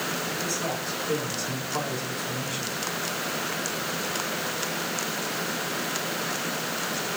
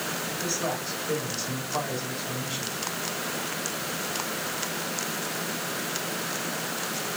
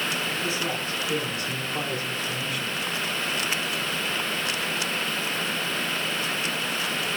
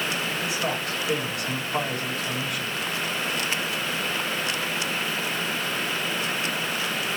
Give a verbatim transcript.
This last things requires an explanation.